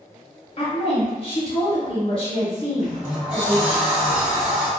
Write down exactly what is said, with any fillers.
At length she told the queen what she had seen, but they